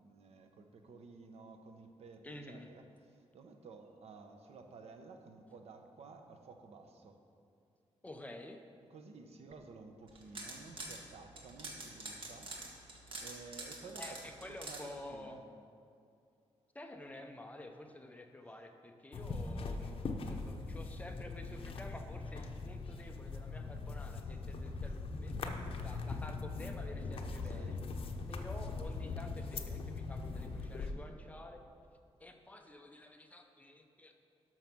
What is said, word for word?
eh, col pecorino, con il pepe, eccetera. Lo metto uh, sulla padella con un po' d'acqua al fuoco basso. Ok. Così si rosola un pochino, non si attacca, non si brucia. E poi eh, che quello è un po'... Sai che non è male, forse dovrei provare, perché io ci ho sempre questo problema, forse il punto debole della mia carbonara, che la, la carbo crema viene sempre bene, però ogni tanto effettivamente mi capita di bruciare il guanciale, e poi se devo dire la verità comunque